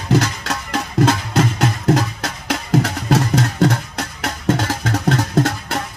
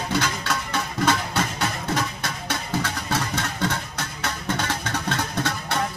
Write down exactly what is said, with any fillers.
(no speech)